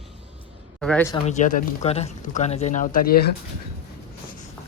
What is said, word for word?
guys અમે ગયા હતા દુકાને દુકાને જઈને આવતા રહીએ